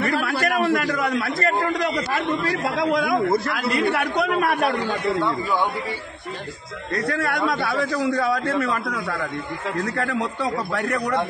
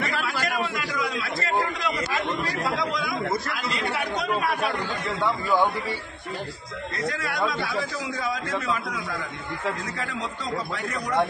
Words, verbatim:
మంచిగా ఉందంటారు. అది మంచిగా ఎక్కడ ఉంటుంది ఒకసారి చూపి పక్క పోదాం, నీళ్ళు కడుక్కొని మాట్లాడుతున్నాం. కాదు మాకు ఆలోచన ఉంది కాబట్టి మేము అంటున్నాం సార్. అది ఎందుకంటే మొత్తం ఒక బర్రె కూడా